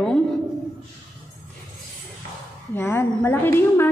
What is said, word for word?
Yan, malaki din yung